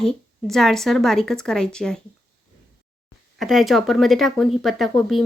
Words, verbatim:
आहे, जाडसर बारीकच करायची आहे. आता या चॉपरमध्ये टाकून ही पत्ताकोबी